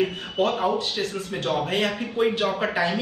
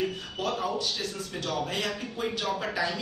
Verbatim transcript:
बहुत out station में job है या फिर कोई जॉब का टाइमिंग